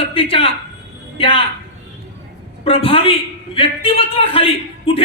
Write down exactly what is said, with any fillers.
त्या प्रभावी व्यक्तिमत्वाखाली कुठे